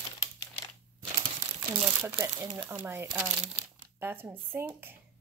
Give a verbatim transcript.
And we'll put that in on my um, bathroom sink.